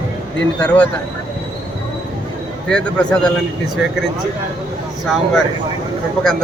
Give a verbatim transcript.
దీని తర్వాత తీర్థ ప్రసాదాలన్నింటినీ స్వీకరించి స్వామివారి కృపకంద